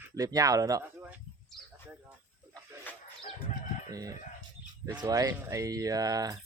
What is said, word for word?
เล็บยาวแล้วเนาะนี่สวยไอ้